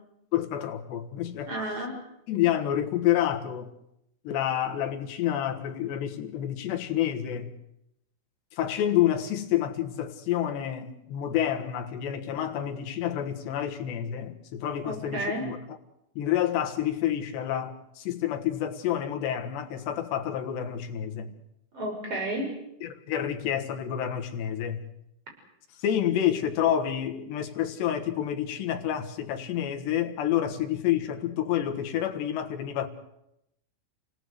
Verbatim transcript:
costa troppo. Cioè, ah. Quindi hanno recuperato la, la, medicina, la medicina cinese facendo una sistematizzazione moderna che viene chiamata medicina tradizionale cinese. Se trovi questa okay. dicitura, in realtà si riferisce alla sistematizzazione moderna che è stata fatta dal governo cinese. Ok. Per, per richiesta del governo cinese. Se invece trovi un'espressione tipo medicina classica cinese, allora si riferisce a tutto quello che c'era prima che veniva